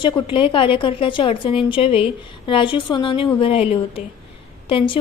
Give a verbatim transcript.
कुठल्याही कार्यकर्त्याच्या अडचणींच्या वेळी राजू सोनवणे उभे राहिले होते. त्यांची